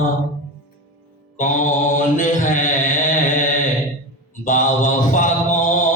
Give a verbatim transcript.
कौन है बावफा कौन